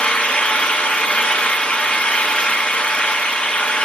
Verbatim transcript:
(no speech)